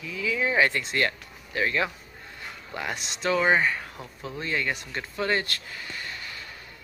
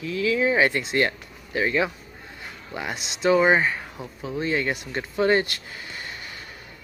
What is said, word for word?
here. I think so, yeah. There we go. Last store. Hopefully I get some good footage.